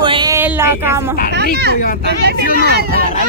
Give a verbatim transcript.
En la cama. Está rico, Jonathan. ¿Sí o no?